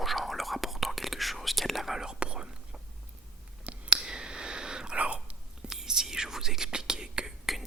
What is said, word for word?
aux gens en leur apportant quelque chose qui a de la valeur pour eux. Alors, ici, je vous ai expliqué que, qu'une